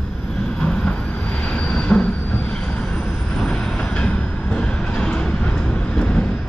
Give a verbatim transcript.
(no speech)